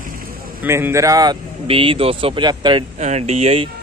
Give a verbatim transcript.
Mahindra B दो सौ पचहत्तर डी आई